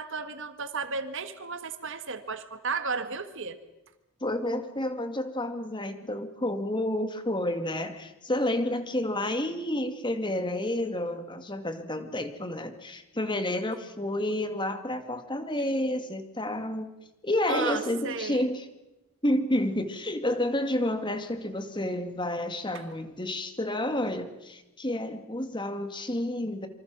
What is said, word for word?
A tua vida eu não tô sabendo nem de como vocês conheceram. Pode contar agora, viu, filha? Foi, minha filha, vou te atualizar então como foi, né? Você lembra que lá em fevereiro, já faz até um tempo, né? Fevereiro eu fui lá para Fortaleza e tal. E aí eu Ah, sempre sei. tive. Eu sempre tive uma prática que você vai achar muito estranha, que é usar o Tinder.